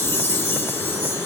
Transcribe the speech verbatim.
(no speech)